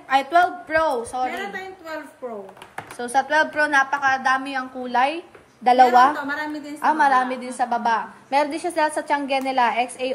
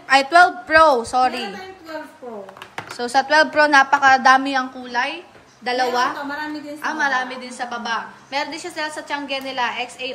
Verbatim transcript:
Ay, twelve Pro, sorry. Meron tayong twelve Pro. So, sa twelve Pro, napakadami ang kulay. Dalawa. Meron to, marami din sa ah, baba. marami din sa baba. Meron din siya sa tiangge nila, X A